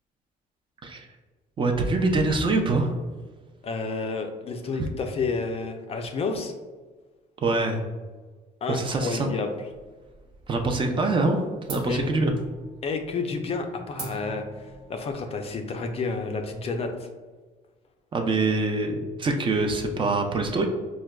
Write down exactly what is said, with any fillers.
Ouais, t'as vu mes dernières stories ou pas? Euh, les stories que t'as fait euh, à la Chmiops, Ouais, ouais, c'est ça, c'est ça. incroyable. T'en as pensé. Ah, non, t'en as pensé que Et, du bien. et que du bien, à part euh, la fois quand t'as essayé de draguer euh, la petite Janat. Ah, mais tu sais que c'est pas pour les stories.